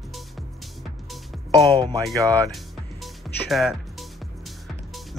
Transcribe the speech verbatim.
Oh my god. Chat.